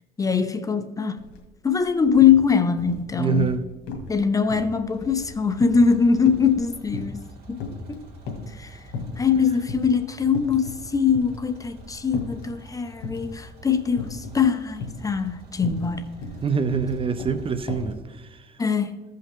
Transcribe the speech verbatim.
E aí ficou, ah, ficou fazendo bullying com ela, né? Então, Uhum. ele não era uma boa pessoa do- dos livros. Ai, mas no filme ele é tão mocinho, coitadinho do Harry, perdeu os pais. Ah, tinha embora. É sempre assim, né? É.